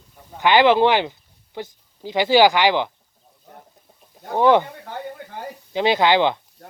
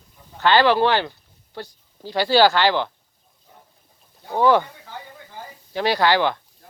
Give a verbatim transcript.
ขายบ่ง่วยมีไผซื้อขายบ่โอ้ยังไม่ขายบ่